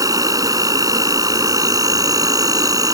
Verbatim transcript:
(no speech)